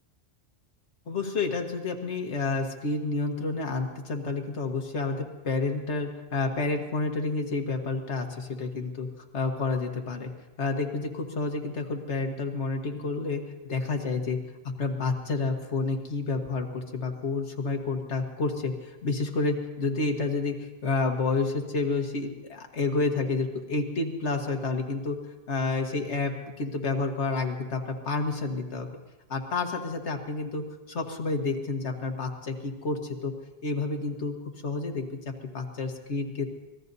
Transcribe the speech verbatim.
অবশ্যই এটা যদি আপনি আ স্ক্রিন নিয়ন্ত্রণে আনতে চান তাহলে কিন্তু অবশ্যই আমাদের প্যারেন্টাল আ প্যারেন্ট মনিটরিং এর যেই ব্যাপারটা আছে সেটা কিন্তু আ করা যেতে পারে। আ দেখবেন যে খুব সহজে কিন্তু এখন প্যারেন্টাল মনিটরিং করলে দেখা যায় যে আপনার বাচ্চারা ফোনে কি ব্যবহার করছে বা কোন সময় কোনটা করছে। বিশেষ করে যদি এটা যদি আ বয়সের চেয়ে বেশি আ এগোয়ে থাকে যেরকম আঠারো প্লাস হয় তাহলে কিন্তু আ সেই অ্যাপ কিন্তু ব্যবহার করার আগে কিন্তু আপনার পারমিশন নিতে হবে। আর তার সাথে, সাথে আপনি কিন্তু সবসময় দেখছেন যে আপনার বাচ্চা কি করছে। তো এভাবে কিন্তু খুব সহজে দেখবেন যে আপনি বাচ্চার স্ক্রিনকে